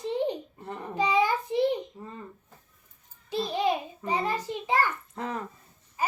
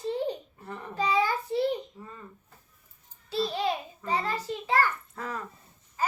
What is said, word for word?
सी हाँ para C T A पैरासीटा हाँ